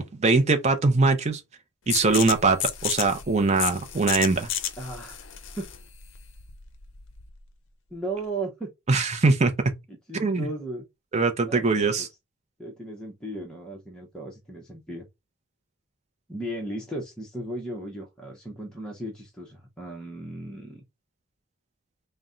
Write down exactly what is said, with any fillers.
veinte patos machos y solo una pata, o sea, una, una hembra. Ah. No. Qué chistoso. Es bastante ah, curioso. Pero tiene sentido, ¿no? Al fin y al cabo sí tiene sentido. Bien, listos, listos, voy yo, voy yo. A ver si encuentro una así de chistosa. Um...